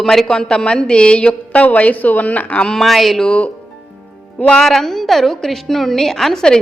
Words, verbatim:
మరికొంతమంది యుక్త వయసు ఉన్న అమ్మాయిలు వారందరూ కృష్ణుణ్ణి అనుసరించారు.